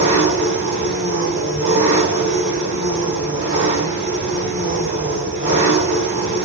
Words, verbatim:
(no speech)